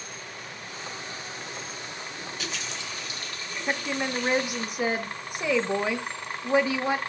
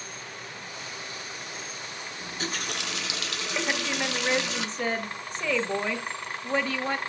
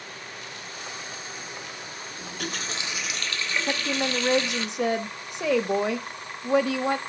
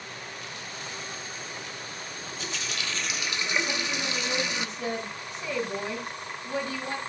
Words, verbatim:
Kept him in the ribs and said, "Say, boy, what do you want